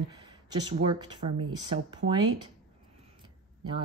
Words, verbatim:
just worked for me. So point. Now